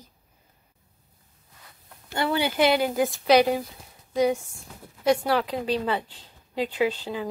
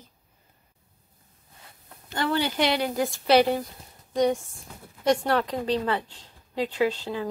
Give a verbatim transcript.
I went ahead and just fed him this. It's not going to be much nutrition. I mean,